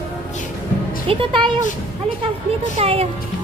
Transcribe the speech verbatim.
Dito tayo. Halika, dito tayo.